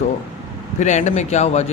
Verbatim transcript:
तो फिर एंड में क्या हुआ,